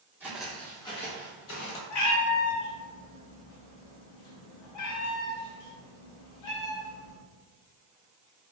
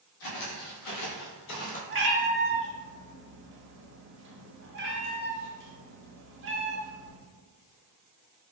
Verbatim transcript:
(no speech)